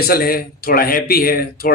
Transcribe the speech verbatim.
है, थोड़ा हैप्पी है, थोड़ा